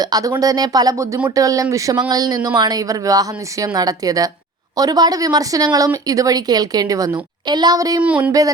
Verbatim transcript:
അതുകൊണ്ട് തന്നെ പല ബുദ്ധിമുട്ടുകളിലും വിഷമങ്ങളിൽ നിന്നുമാണ് ഇവർ വിവാഹ നിശ്ചയം നടത്തിയത്. ഒരുപാട് വിമർശനങ്ങളും ഇതുവഴി കേൾക്കേണ്ടി വന്നു. എല്ലാവരെയും മുൻപേ